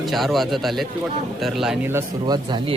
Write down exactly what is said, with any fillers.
चार वाजत आलेत तर लाईनीला सुरुवात झाली.